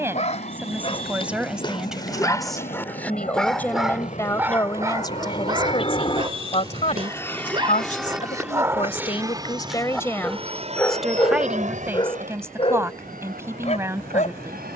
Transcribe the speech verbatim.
"In," said Missus Poyser, as they entered the house, and the old gentleman bowed low in answer to Hetty's curtsy, while Totty, conscious of a pinafore stained with gooseberry jam, stood hiding her face against the clock and peeping round furtively.